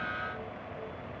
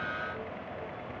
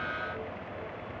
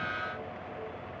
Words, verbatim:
(no speech)